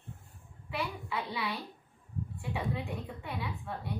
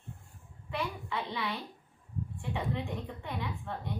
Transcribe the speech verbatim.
pen outline. Saya tak guna teknikal pen lah sebab